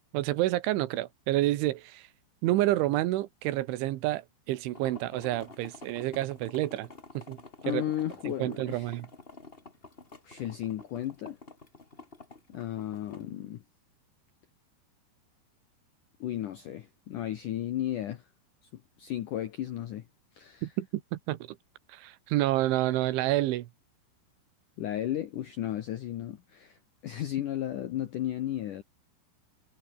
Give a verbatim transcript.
¿O se puede sacar? No creo. Pero dice número romano que representa el cincuenta. O sea, pues en ese caso, pues letra. Que representa Mm, cincuenta el juepucha. romano. Ush, el cincuenta. Am, uy, no sé. No, ahí sí ni idea. Su- cinco x no sé. No, no, no, la L. La L, uy, no, esa sí no. Esa sí no la no tenía ni idea.